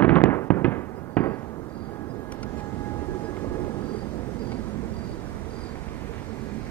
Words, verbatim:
(no speech)